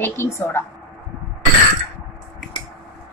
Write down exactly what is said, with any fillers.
baking soda.